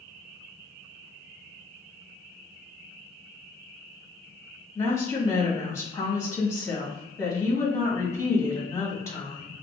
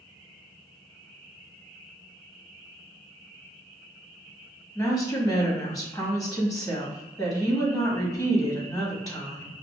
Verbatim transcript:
Master Meadow Mouse promised himself that he would not repeat it another time.